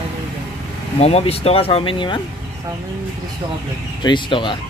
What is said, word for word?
ম'ম' বিশ টকা, চাওমিন কিমান? চাওমিন ত্ৰিছ টকা প্লেট। ত্ৰিছ টকা।